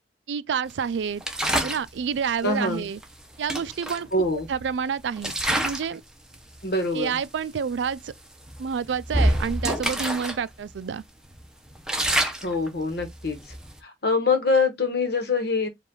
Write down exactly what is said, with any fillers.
E cars आहेत, है ना, ई हां, ड्रायव्हर हां. आहे. या गोष्टी पण खूप हो. मोठ्या प्रमाणात आहेत. म्हणजे बरोबर. एआय पण तेवढाच महत्त्वाचा आहे आणि त्यासोबत ह्युमन फॅक्टर सुद्धा. हो, हो. नक्कीच. अ, मग अ, तुम्ही जसं हे